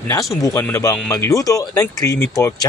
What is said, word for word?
Nasubukan mo na bang magluto ng creamy pork chop?